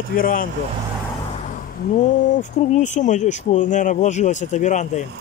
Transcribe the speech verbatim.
веранду. Ну, в круглую суммочку, наверное, вложилась эта веранда.